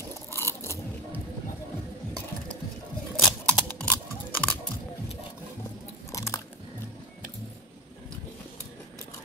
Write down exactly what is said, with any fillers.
(no speech)